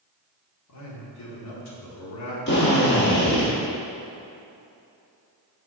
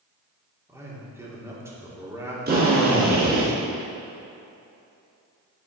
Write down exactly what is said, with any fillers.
I am giving up to the Barack Obama.